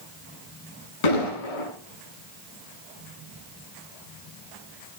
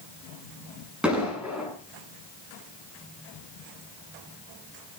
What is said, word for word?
(no speech)